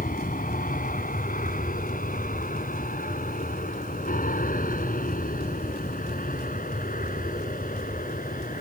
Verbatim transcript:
(no speech)